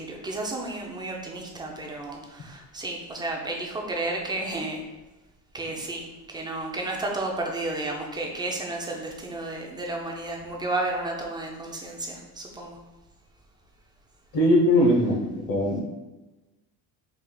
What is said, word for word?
Quizás soy muy, muy optimista, pero sí, o sea, elijo creer que, que sí, que no, que no está todo perdido, digamos, que, que ese no es el destino de, de la humanidad, como que va a haber una toma de conciencia, supongo. Sí, yo creo lo mismo.